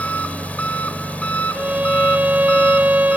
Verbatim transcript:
(no speech)